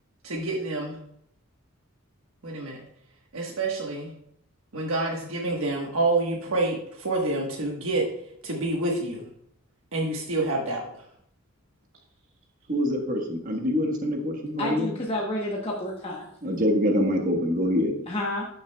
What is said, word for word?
to get them, wait a minute, especially when God is giving them all you prayed for them to get to be with you, and you still have doubt. Who is that person? I mean, do you understand that question? I do, because I read it a couple of times. Oh, Jacob got the mic open. Go ahead. Huh?